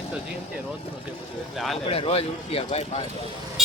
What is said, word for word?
તો જીમ તે રોજ નો છે બધું એટલે હાલે રોજ ઉઠ્યા ભાઈ.